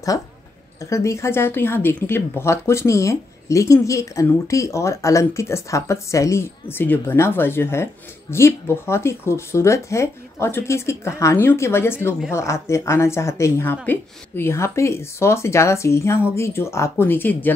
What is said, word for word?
था। अगर देखा जाए तो यहाँ देखने के लिए बहुत कुछ नहीं है, लेकिन ये एक अनूठी और अलंकृत स्थापत्य शैली से जो बना हुआ जो है ये बहुत ही खूबसूरत है। और चूंकि इसकी कहानियों की वजह से लोग बहुत आते आना चाहते हैं यहाँ पे, तो यहाँ पे सौ से ज़्यादा सीढ़ियाँ होगी जो आपको नीचे जल